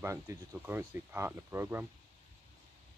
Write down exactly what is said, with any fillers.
Bank Digital Currency Partner Program.